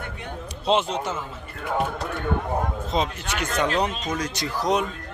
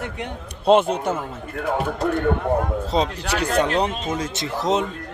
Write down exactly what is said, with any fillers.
Hozir o'taman. Xo'p, ichki salon, poli chexol.